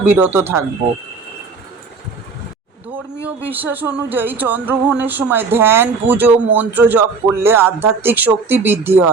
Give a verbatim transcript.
বিরত থাকব। ধর্মীয় বিশ্বাস অনুযায়ী চন্দ্রগ্রহণের সময় ধ্যান, পুজো, মন্ত্র জপ করলে আধ্যাত্মিক শক্তি বৃদ্ধি হয়।